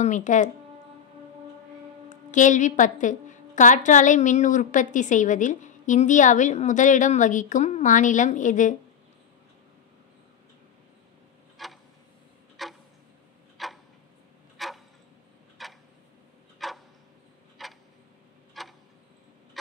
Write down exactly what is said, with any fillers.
Metre. கேள்வி பத்து. காற்றாலை மின் உற்பத்தி செய்வதில் இந்தியாவில் முதலிடம் வகிக்கும் மாநிலம் எது?